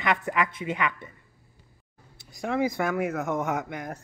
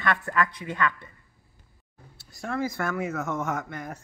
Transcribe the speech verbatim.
have to actually happen. Stormi's family is a whole hot mess.